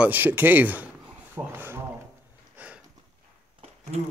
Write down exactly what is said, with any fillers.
Oh, shit cave. Fuck, wow.